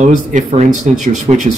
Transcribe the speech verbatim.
If, for instance, your switch is